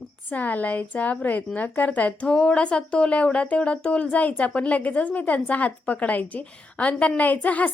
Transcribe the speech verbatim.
चालायचा प्रयत्न करतायत. थोडासा तोल एवढा तेवढा तोल जायचा, पण लगेचच मी त्यांचा हात पकडायची आणि त्यांना यायचं हस